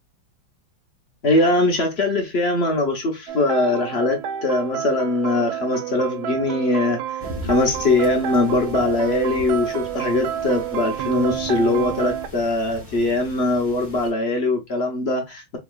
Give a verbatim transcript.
هي مش هتكلف ياما. انا بشوف آه، رحلات آه، مثلا آه، خمس تلاف جنيه، آه، خمس ايام باربع ليالي. وشفت حاجات بألفين ونص اللي هو تلات آه، ايام آه، واربع ليالي والكلام ده.